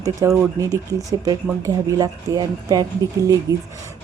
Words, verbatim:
त्याच्यावर ओढणी देखील सेपरेट मग घ्यावी लागते आणि पॅन्ट देखील लेगीज